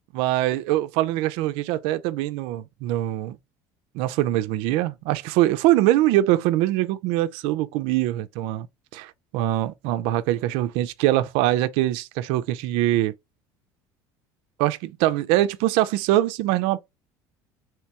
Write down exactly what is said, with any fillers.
Mas eu falando de cachorro quente até também no, no. Não foi no mesmo dia? Acho que foi. Foi no mesmo dia, porque foi no mesmo dia que eu comi o yakisoba, eu comi. Tem uma, uma, uma barraca de cachorro quente que ela faz aqueles cachorro quente de. Eu acho que talvez. É tipo um self-service, mas não